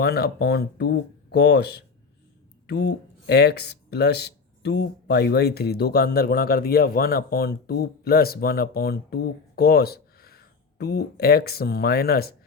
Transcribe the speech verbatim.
one upon two cos two x plus two pi by three, दो का अंदर गुणा कर दिया, one upon two plus one upon two cos two x minus